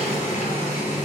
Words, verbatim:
(no speech)